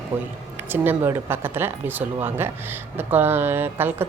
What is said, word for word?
கோயில், சின்னம்பேடு பக்கத்தில் அப்படி சொல்லுவாங்க. இந்த கல்கத்தா